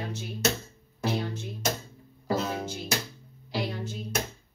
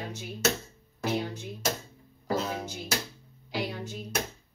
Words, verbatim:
A on G, A on G, open G, A on G.